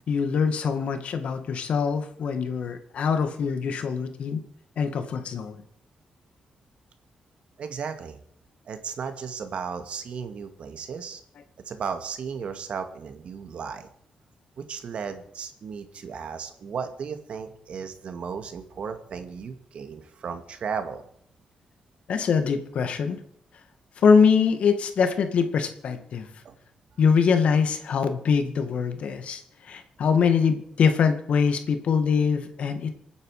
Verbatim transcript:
You learn so much about yourself when you're out of your usual routine and comfort zone. Exactly. It's not just about seeing new places, it's about seeing yourself in a new light, which leads me to ask, what do you think is the most important thing you've gained from travel? That's a deep question. For me, it's definitely perspective. You realize how big the world is, how many different ways people live, and it